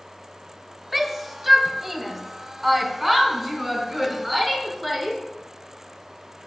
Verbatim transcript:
Mister Penis, I found you a good hiding place.